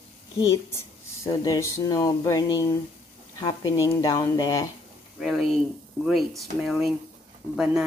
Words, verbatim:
heat, so there's no burning happening down there. Really great smelling banana.